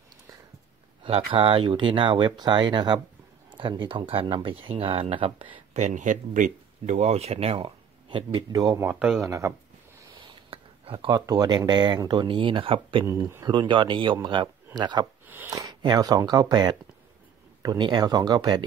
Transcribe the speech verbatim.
ราคาอยู่ที่หน้าเว็บไซต์นะครับท่านที่ต้องการนำไปใช้งานนะครับเป็น Hybrid Dual Channel Hybrid Dual Motor นะครับแล้วก็ตัวแดงๆตัวนี้นะครับเป็นรุ่นยอดนิยมครับนะครับ แอล สองเก้าแปด ตัวนี้ แอล สองเก้าแปด